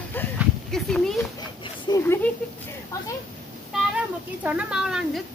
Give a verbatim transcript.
Kesini, kesini. Oke, sekarang Mbak Kijono mau lanjut